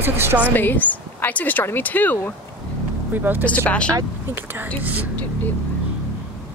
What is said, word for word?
I took astronomy. Space. I took astronomy too. We both took Mister Fashion? I think it does. Do, do, do.